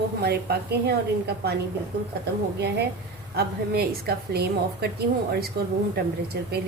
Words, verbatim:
वो हमारे पके हैं और इनका पानी बिल्कुल ख़त्म हो गया है। अब मैं इसका फ्लेम ऑफ करती हूँ और इसको रूम टेम्परेचर पे